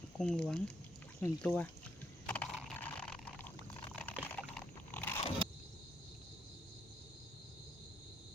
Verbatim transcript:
กุ้งหลวงหนึ่งตัว